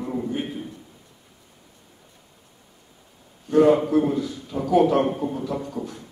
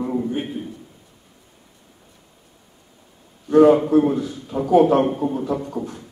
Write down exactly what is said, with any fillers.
видите. Когда поймут, такого там, как бы, так, как